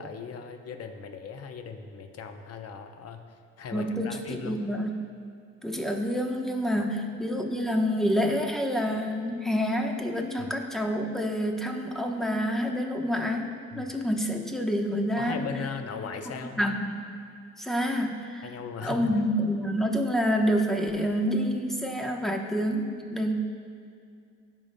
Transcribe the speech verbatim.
Tại, ơ, gia đình mẹ đẻ hay gia đình mẹ chồng hay là, ờ, hai vợ Ờ, chồng tụi ra riêng chị luôn? vẫn tụi chị ở riêng, nhưng mà ví dụ như là nghỉ lễ hay là hè ấy, thì vẫn cho Ừm. các cháu về thăm ông bà hai bên nội ngoại. Nói chung là sẽ chia đều thời Ủa, hai bên, gian. ơ, nội ngoại xa hông? À, xa. Xa nhau luôn hả? Ông nói chung là đều phải, ờ, đi xe vài tiếng đến.